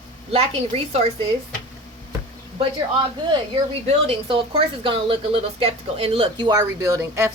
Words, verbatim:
lacking resources, but you're all good. You're rebuilding. So of course it's going to look a little skeptical. And look, you are rebuilding. F